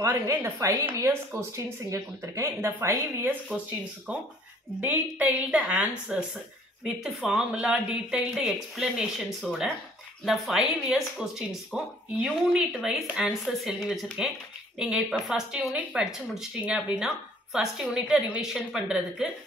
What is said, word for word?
பாருங்க இந்த five years questions இங்க கொடுத்திருக்கேன் இந்த five years questionsக்கும் detailed answers with formula detailed explanations ஓட இந்த five years questionsக்கும் unit wise answers எழுதி வச்சிருக்கேன் நீங்க இப்ப first unit படிச்சு முடிச்சிட்டீங்க அப்படினா first unit revision பண்றதுக்கு